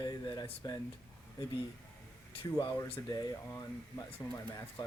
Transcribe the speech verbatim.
That I spend maybe two hours a day on my, some of my math classes.